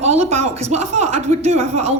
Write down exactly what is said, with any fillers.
all about, because what I thought I would do, I thought I'll